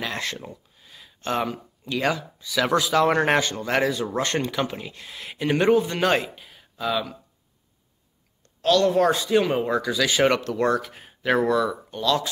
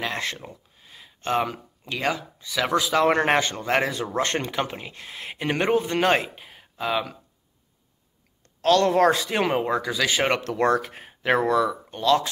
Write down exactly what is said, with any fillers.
International. Um, yeah, Severstal International. That is a Russian company. In the middle of the night, um, all of our steel mill workers, they showed up to work. There were locks